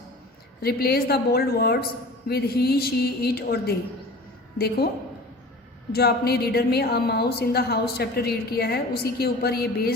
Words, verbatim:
Replace the bold words with he, she, it और दे। देखो जो आपने रीडर में a mouse in the house chapter read किया है उसी के ऊपर ये बेस्ड